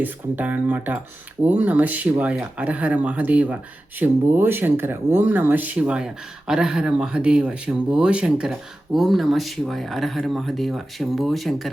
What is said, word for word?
చేసుకుంటానమాట. ఓం నమ శివాయ అరహర మహదేవ శంభో శంకర. ఓం నమ శివాయ అరహర మహదేవ శంభో శంకర. ఓం నమ శివాయ అరహర మహదేవ శంభో శంకర.